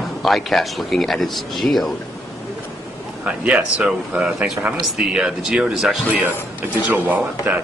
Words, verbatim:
iCache looking at its Geode. Hi, yeah, so uh, thanks for having us. The, uh, the Geode is actually a, a digital wallet that